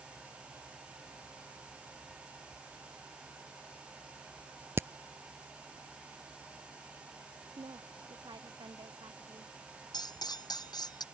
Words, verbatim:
No, replied her friend very placidly.